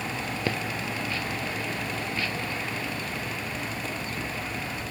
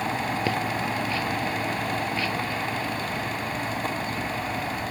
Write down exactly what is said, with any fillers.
(no speech)